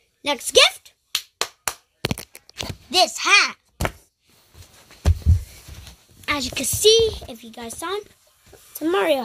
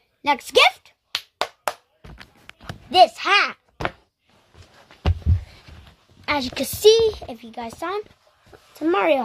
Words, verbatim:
Next gift. This hat. As you can see, if you guys saw him, it's a Mario